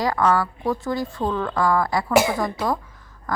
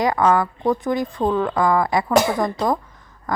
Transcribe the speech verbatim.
কচুরি ফুল এখন পর্যন্ত